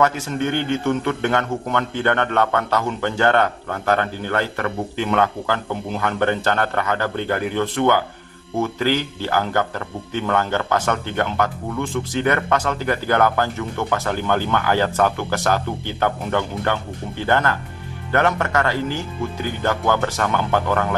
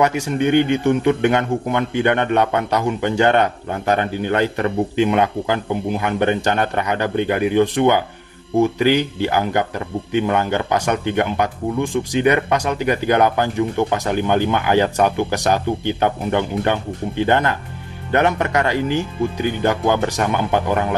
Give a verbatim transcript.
Wati sendiri dituntut dengan hukuman pidana delapan tahun penjara lantaran dinilai terbukti melakukan pembunuhan berencana terhadap Brigadir Yosua. Putri dianggap terbukti melanggar pasal tiga ratus empat puluh subsidiar pasal tiga ratus tiga puluh delapan jungto pasal lima puluh lima ayat satu ke satu Kitab Undang-Undang Hukum Pidana. Dalam perkara ini, Putri didakwa bersama empat orang lain